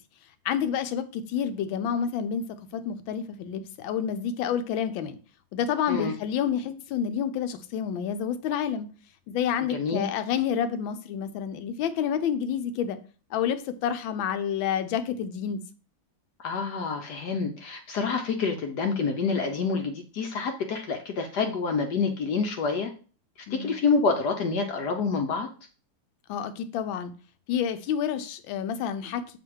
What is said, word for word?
عندِك بقى شباب كتير بيجمّعوا مثلًا بين ثقافات مختلفة في اللبس أو المزيكا أو الكلام كمان، وده طبعًا إمم. بيخلّيهم يحسّوا إن ليهم كده شخصية مميزة وسط العالم، زي عندِك جميل. أغاني الراب المصري مثلًا اللي فيها كلمات إنجليزي كده، أو لبس الطرحة مع الجاكيت الجينز. آه فهمت. بصراحة فكرة الدمج ما بين القديم والجديد دي ساعات بتخلق كده فجوة ما بين الجيلين شوية. تفتكري اهم. في مبادرات إن هي تقرّبهم من بعض؟ آه أكيد طبعًا، في في وِرَش آآ مثلًا حَكي